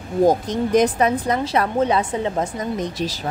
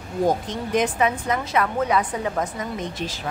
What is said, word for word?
Walking distance lang siya mula sa labas ng Meiji Shrine.